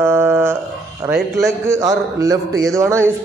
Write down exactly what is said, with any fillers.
right leg are left எது வேணால் use